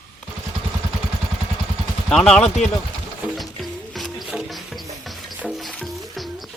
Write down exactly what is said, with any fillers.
ആളെത്തിയല്ലോ.